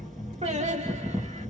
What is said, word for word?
(no speech)